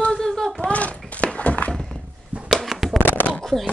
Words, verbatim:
Closes the book. Oh crap.